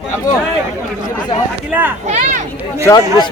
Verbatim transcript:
Ako. Sa